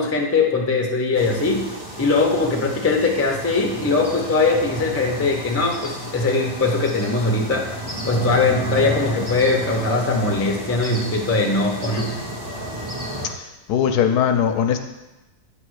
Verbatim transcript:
gente, ponte ese día y así, y luego como que prácticamente te quedaste ahí, y luego pues todavía te dice el gerente de que no, pues es el puesto que tenemos ahorita, pues todavía, todavía como que puede causar hasta molestia, ¿no? Y un poquito de enojo, ¿no? Pucha, hermano, honestamente